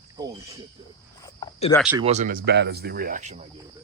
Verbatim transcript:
Holy shit, dude. It actually wasn't as bad as the reaction I gave it.